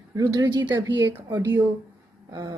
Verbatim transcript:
रुद्रजीत अभी एक ऑडियो